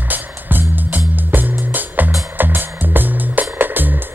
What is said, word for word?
(no speech)